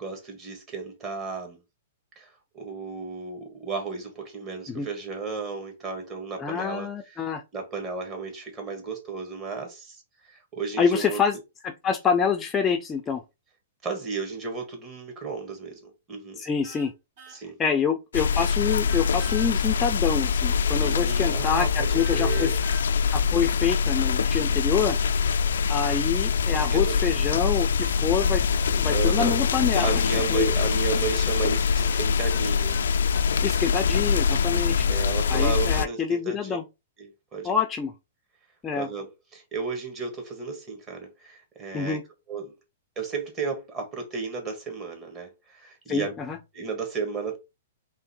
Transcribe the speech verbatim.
Gosto de esquentar o o arroz um pouquinho menos que o Uhum. feijão e tal, então na panela Ah, tá. na panela realmente fica mais gostoso, mas hoje em Aí dia eu você vou faz tu você faz panelas diferentes então? Fazia, hoje em dia eu vou tudo no micro-ondas mesmo. Uhum. Sim, sim. Sim. É, eu eu faço um eu faço um juntadão, assim, quando eu vou Hum, ah, esquentar, que a pode comida já foi crer. já foi feita no dia anterior, aí é arroz, feijão, o que for, vai vai tudo na Aham. mesma A panela, minha mãe porque a minha mãe chama isso de esquentadinho. Esquentadinho, exatamente. É, ela Aí falava: "Vou é fazer aquele esquentadinho". viradão. Pode crer. Ótimo. É. Aham. Eu hoje em dia eu tô fazendo assim, cara, eh, que Uhum. eu tô eu sempre tenho a a proteína da semana, né, e a Sim, aham. proteína da semana